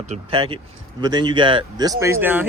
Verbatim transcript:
to pack it. But then you got this space oh. down here.